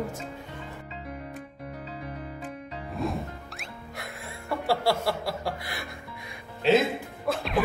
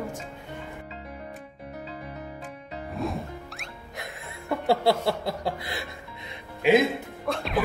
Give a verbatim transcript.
え